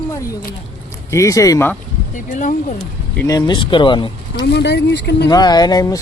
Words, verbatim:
ઘી છે એમાં પેલા શું કરે એને મિક્સ કરવાનું આમાં ડાયરેક્ટ મિક્સ કરી ના એને મિક્સ